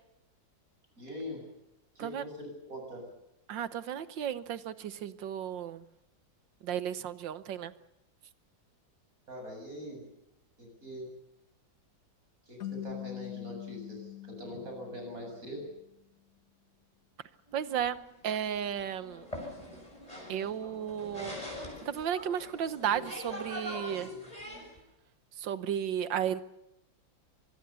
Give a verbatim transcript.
E aí, o Tô que que vendo, você me conta? ah, tô vendo aqui ainda as notícias do, da eleição de ontem, né? Cara, e aí? O que que, que que você tá vendo aí de notícias? Que eu também tava vendo mais cedo. Pois é, é, eu tava vendo aqui umas curiosidades sobre, sobre a,